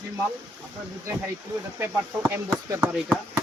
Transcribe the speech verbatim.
মাল আপনার দেখাই একটু, এটা পেপার তো এমবস পেপার, এটা